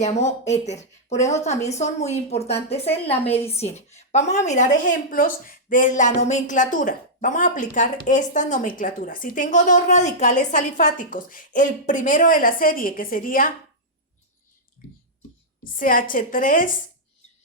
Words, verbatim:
llamó éter. Por eso también son muy importantes en la medicina. Vamos a mirar ejemplos de la nomenclatura. Vamos a aplicar esta nomenclatura. Si tengo dos radicales alifáticos, el primero de la serie, que sería C H tres